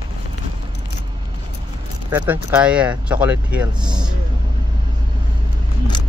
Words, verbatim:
Ito kaya Chocolate Hills.